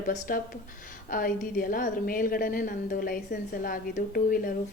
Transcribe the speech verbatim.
bus stop ಇದಿದೆಯಲ್ಲ ಅದ್ರ ಮೇಲ್ಗಡೆನೇ ನಂದು licence ಎಲ್ಲ ಆಗಿದ್ದು, ಟೂ ವೀಲರು